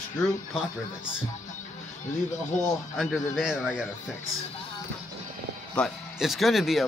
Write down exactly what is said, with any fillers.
Screw pop rivets. Leave a hole under the van that I gotta fix. But it's going to be a